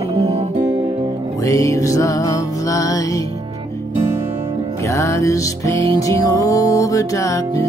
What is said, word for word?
Waves of light, God is painting over darkness.